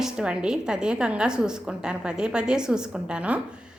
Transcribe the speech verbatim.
ఇష్టం అండి. తదేకంగా చూసుకుంటాను, పదే పదే చూసుకుంటాను.